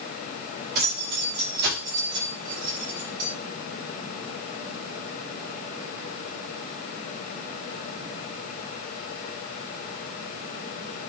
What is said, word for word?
(no speech)